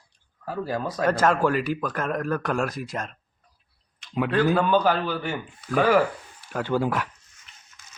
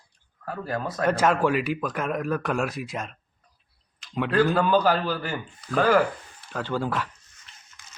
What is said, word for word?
સારું કે મસ્ત ચાર ક્વોલિટી પકાર એટલે કલર છે ચાર મતલબ નંબર કાજુ બધું કાજુ બધું ખા